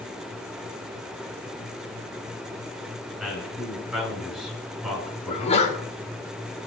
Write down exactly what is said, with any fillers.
And who found this ark?